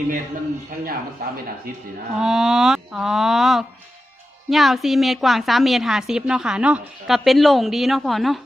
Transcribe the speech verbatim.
เมตรมันทั้งยาวมันสามเมตรห้าสิบสินะอ๋ออ๋อยาวสี่เมตรกว้างสามเมตรห้าสิบเนาะค่ะเนาะก็เป็นโล่งดีเนาะพ่อเนาะ